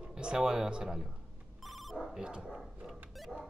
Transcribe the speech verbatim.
Ese agua debe hacer algo. Listo.